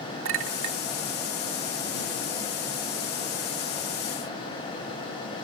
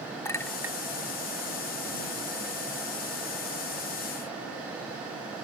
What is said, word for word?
(no speech)